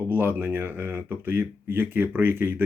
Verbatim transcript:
обладнання, тобто яке, про яке йде